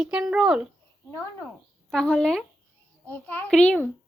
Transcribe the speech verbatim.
Chicken roll? No no. তাহলে? এটা cream.